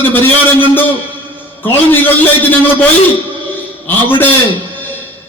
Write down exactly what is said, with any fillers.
പരിഹാരം കണ്ടു. കോളനികളിലേക്ക് ഞങ്ങൾ പോയി. അവിടെ